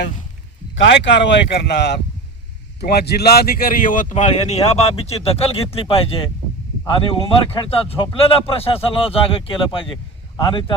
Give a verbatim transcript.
काय कारवाई करणार किंवा जिल्हाधिकारी यवतमाळ यांनी ह्या बाबीची दखल घेतली पाहिजे आणि उमरखेडचा झोपलेल्या प्रशासनाला जाग केलं पाहिजे आणि